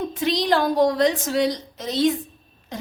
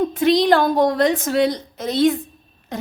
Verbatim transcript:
Three long ovals will is